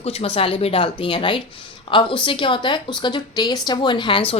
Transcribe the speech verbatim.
कुछ मसाले भी डालती हैं, राइट। अब उससे क्या होता है, उसका जो टेस्ट है वो इन्हेंस हो